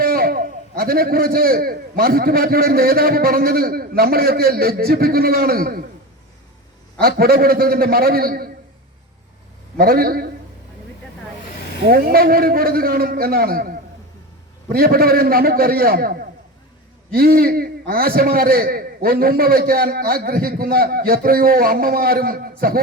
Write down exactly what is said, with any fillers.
അതിനെക്കുറിച്ച് മാർക്സിസ്റ്റ് പാർട്ടിയുടെ നേതാവ് പറഞ്ഞത് നമ്മളെയൊക്കെ ലജ്ജിപ്പിക്കുന്നതാണ്. ആ കുട കൊടുത്തതിന്റെ മറവിൽ മറവിൽ ഉമ്മ കൂടി കൊടുത്ത് കാണും എന്നാണ്. പ്രിയപ്പെട്ടവരെ, നമുക്കറിയാം ഈ ആശമാരെ ഒന്നുമ്മ വയ്ക്കാൻ ആഗ്രഹിക്കുന്ന എത്രയോ അമ്മമാരും സഹോദരന്മാരും